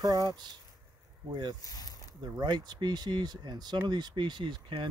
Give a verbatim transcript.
crops with the right species, and some of these species can